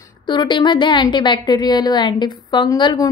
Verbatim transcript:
तुरटीमध्ये antibacterial व antifungal गुण